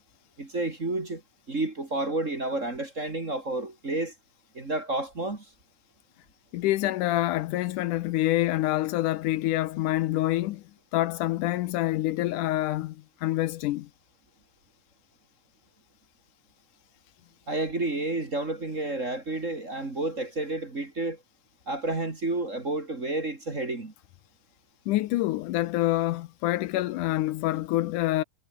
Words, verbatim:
It's a huge leap forward in our understanding of our place in the cosmos. It is an uh, advancement at V A and also the pretty of mind blowing thought sometimes a little uh, unvesting. I agree, A I is developing a rapid. I'm both excited, bit apprehensive about where it's heading. Me too. That uh, poetical and for good. Uh,